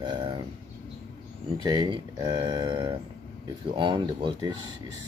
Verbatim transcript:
uh, okay uh, if you on, the voltage is